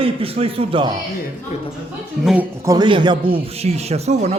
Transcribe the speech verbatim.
І пішли сюди. Ну, коли я був в шість часов, вона